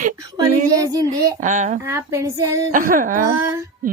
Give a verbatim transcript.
చేసింది ఆ పెన్సిల్